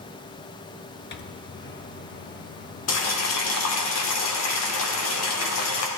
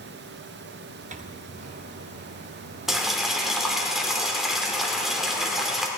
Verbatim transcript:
(no speech)